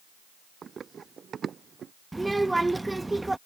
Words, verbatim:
No one, because he got